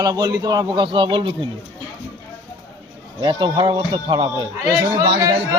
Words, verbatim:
বললি তোমার বোকা বলবে কিন্তু এত ভাড়া তো খারাপ হয়।